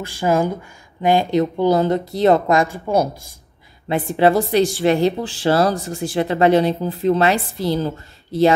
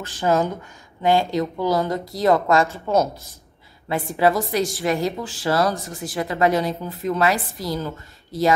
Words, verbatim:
puxando, né, eu pulando aqui, ó, quatro pontos. Mas se pra você estiver repuxando, se você estiver trabalhando aí com um fio mais fino e a